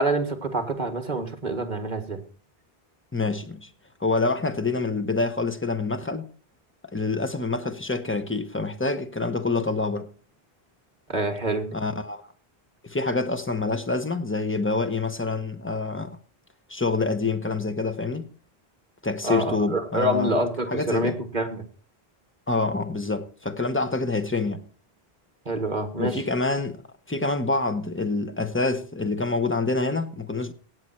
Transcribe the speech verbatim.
تعالى نمسك قطعة قطعة مثلا ونشوف نقدر نعملها ازاي. ماشي ماشي. هو لو احنا ابتدينا من البداية خالص كده من المدخل، للأسف المدخل فيه شوية كراكيب، فمحتاج الكلام ده كله أطلعه بره. آه حلو. آه في حاجات أصلا ملهاش لازمة زي بواقي مثلا، آه شغل قديم كلام زي كده، فاهمني؟ اه تكسير آه، طوب، رمل آه قصدك حاجات زي وسيراميك كده. والكلام ده. اه اه بالظبط، فالكلام ده أعتقد هيترمي يعني. حلو اه وفي ماشي. كمان في كمان بعض الأثاث اللي كان موجود عندنا هنا ما كناش